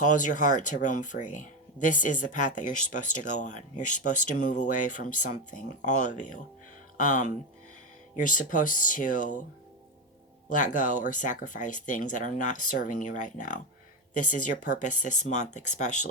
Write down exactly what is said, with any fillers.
Cause your heart to roam free. This is the path that you're supposed to go on. You're supposed to move away from something, all of you. Um, you're supposed to let go or sacrifice things that are not serving you right now. This is your purpose this month, especially.